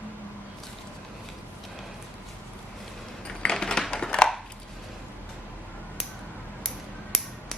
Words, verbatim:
(no speech)